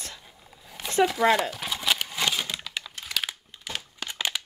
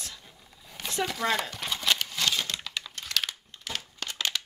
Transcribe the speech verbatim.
Except Reddit.